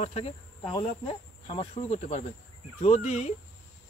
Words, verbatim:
থাকে তাহলে আপনি খামার শুরু করতে পারবেন। যদি